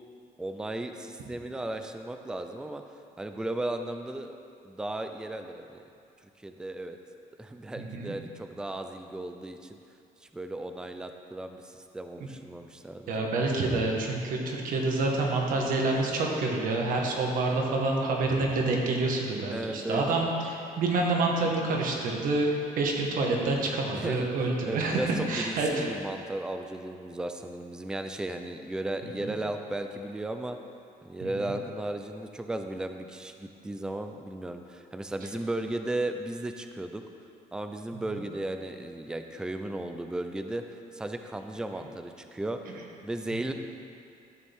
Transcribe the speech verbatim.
onay sistemini araştırmak lazım ama hani global anlamda da daha yerel yani Türkiye'de evet belki de hani çok daha az ilgi olduğu için hiç böyle onaylattıran bir sistem oluşturmamışlardı. Ya belki de çünkü Türkiye'de zaten mantar zehirlenmesi çok görülüyor. Her sonbaharda falan haberine bile denk geliyorsunuz belki. Evet, işte evet. Adam bilmem ne mantarını karıştırdı, beş gün tuvaletten çıkamadı, öldü. Evet, biraz çok bilinçsiz bir mantar avcılığımız var sanırım bizim. Yani şey hani yöre, yerel halk belki biliyor ama yerel halkın haricinde çok az bilen bir kişi gittiği zaman bilmiyorum. Ha mesela bizim bölgede biz de çıkıyorduk. Ama bizim bölgede yani, yani köyümün olduğu bölgede sadece kanlıca mantarı çıkıyor ve zehir